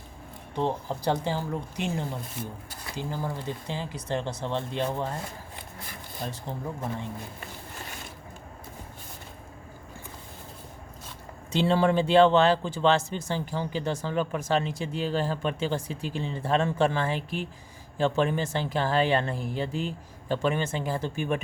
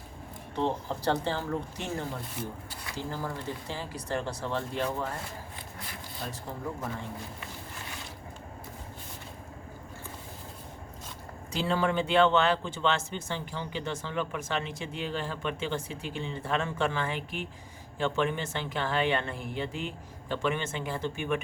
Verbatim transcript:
तो अब चलते हैं हम लोग तीन नंबर की ओर। तीन नंबर में देखते हैं किस तरह का सवाल दिया हुआ है और इसको हम लोग बनाएंगे। तीन नंबर में दिया हुआ है कुछ वास्तविक संख्याओं के दशमलव प्रसार नीचे दिए गए हैं। प्रत्येक स्थिति के लिए निर्धारण करना है कि यह परिमेय संख्या है या नहीं। यदि यह परिमेय संख्या है तो पी बटे